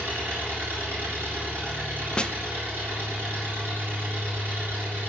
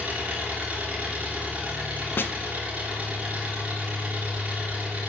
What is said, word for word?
(no speech)